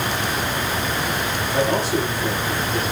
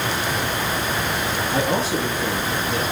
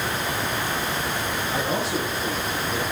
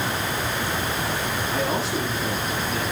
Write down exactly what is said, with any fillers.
I also think that